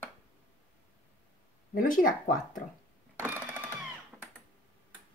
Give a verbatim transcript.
velocità quattro.